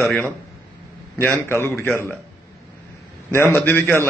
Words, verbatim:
അറിയണം, ഞാൻ കള്ളു കുടിക്കാറില്ല, ഞാൻ മദ്യപിക്കാറില്ല.